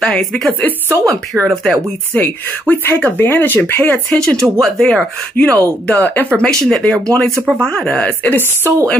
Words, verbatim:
things, because it's so imperative that we take, we take advantage and pay attention to what they're, you know, the information that they're wanting to provide us. It is so